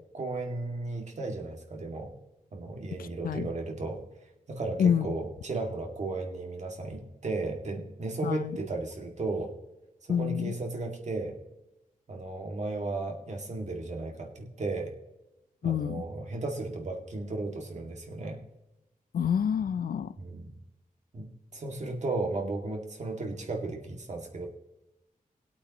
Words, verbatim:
公園に行きたいじゃないですか、でも、あの家にいろと言われると。だから結うん。構ちらほら公園に皆さん行って、で、寝そべっはい。てたりすると、そこに警うん。察が来て、あの、お前は休んでるじゃないかって言って、あうん。の、下手すると罰金取ろうとするんですよね。ああ。うん、そうすると、まあ、僕もその時近くで聞いてたんですけど、